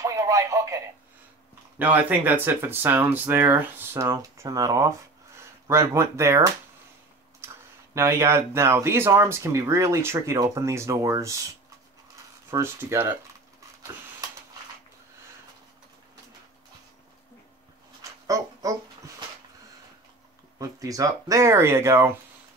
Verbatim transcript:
Swing a right hook at him. No, I think that's it for the sounds there, so turn that off. Red went there. Now you got now these arms can be really tricky to open these doors. First you gotta Oh, oh. Lift these up. There you go.